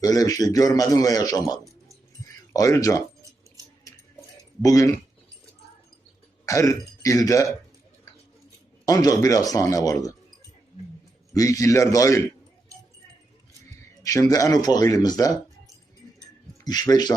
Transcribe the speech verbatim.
Böyle bir şey görmedim ve yaşamadım. Ayrıca bugün her ilde ancak bir hastane vardı. Büyük iller dahil. Şimdi en ufak ilimizde üç beş tane